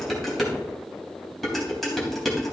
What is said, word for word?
(no speech)